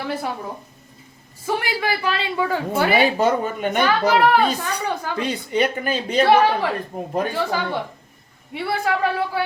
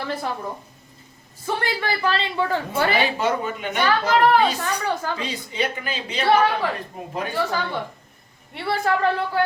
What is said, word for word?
તમે સાંભળો સુમિતભાઈ પાણીની બોટલ ભરે નહીં ભરું એટલે નહીં ભરું સાંભળો સાંભળો પીસ એક નહીં બે બોટલ પીસ હું ભરીશ જો સાંભળો વ્યુઅર્સ આપડા લોકો